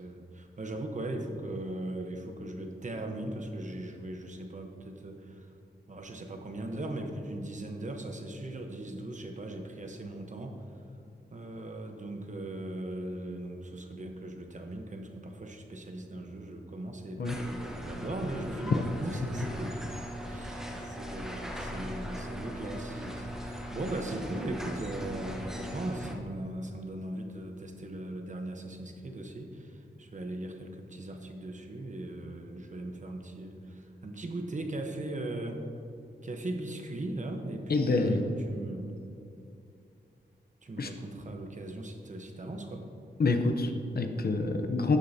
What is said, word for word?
Heu, bah, j'avoue que ouais, il faut que il faut que je le termine parce que j'ai joué, je sais pas, peut-être, heu, alors je sais pas combien d'heures, mais plus d'une dizaine d'heures, ça c'est sûr, dix douze je sais pas, j'ai pris assez mon temps. Heu, donc heu, donc ce serait bien que je le termine quand même, parce que parfois je suis spécialiste d'un jeu, je le commence et Ouais. j'adore, mais je le finis pas. C'est c'est c'est c'est c'est dégueulasse. Bon, bah, c'est cool, écoute, heu, franchement, ça me ça me donne envie de tester le le dernier Assassin's Creed aussi. Je vais aller lire quelques petits articles dessus et heu, je vais aller me faire un petit un petit goûter café, heu, café biscuit là et Eh puis, ben, heu, tu me tu me je- raconteras à l'occasion si te si tu avances quoi. ben écoute, avec euh, grand